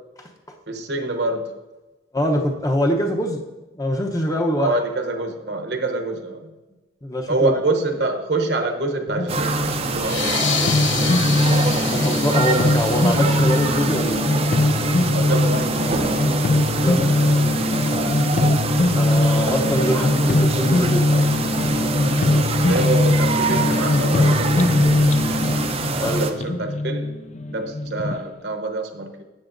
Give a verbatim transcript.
في السجن برضه. اه انا كنت هو ليه كذا جزء؟ انا ما شفتش غير اول واحد. اه دي كذا جزء، اه ليه كذا جزء. هو بص انت خش على الجزء بتاع الشخص. هو هو ما عملش غير اول جزء. الفيلم ده بتاع بادي اسمر كده.